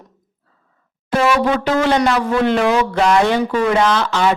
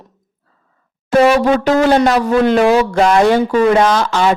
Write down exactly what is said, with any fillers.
తోబుట్టువుల నవ్వుల్లో గాయం కూడా ఆ